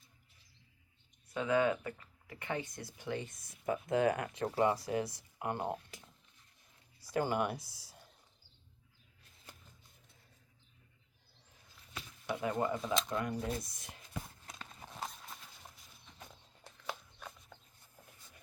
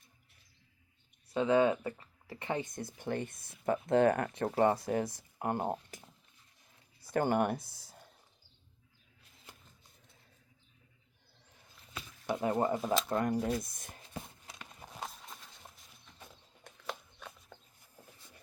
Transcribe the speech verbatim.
So the, the, the case is police, but the actual glasses are not. Still nice. But they're whatever that brand is.